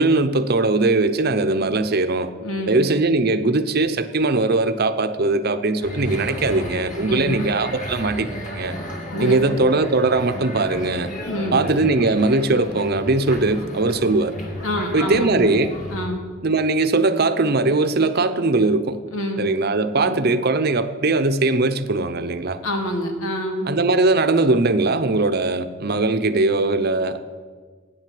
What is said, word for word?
தொழில்நுட்பத்தோட உதவி வச்சு நாங்க அந்த மாரிலாம் செய்றோம். ம். தயவு செஞ்சு நீங்க குதிச்சு சக்திமான் வருவாரு காப்பாத்துவதற்கு அப்படின்னு சொல்லிட்டு நீங்க நெனைக்காதீங்க. உங்களே ம். நீங்க ஆபத்துல மாட்டிக்குவீங்க. நீங்க ம். இத தொடர தொடரா மட்டும் பாருங்க. ம். பார்த்துட்டு நீங்க மகிழ்ச்சியோட போங்க அப்படின்னு சொல்லிட்டு அவரு சொல்லுவாரு. ஆ, இப்ப இதே ஆமா. மாரி, ஆ. இந்த மாரி நீங்க சொல்ற கார்ட்டூன் மாரி ஒரு சில கார்ட்டூன்கள் இருக்கும். ம். சரிங்களா? அத பார்த்துட்டு குழந்தைங்க அப்படியே வந்து செய்ய முயற்சி பண்ணுவாங்க இல்லைங்களா? ஆமாங்க. ஆ. அந்த மாரி ஏதாவது நடந்தது உண்டுங்களா? உங்களோட மகள்கிட்டயோ இல்ல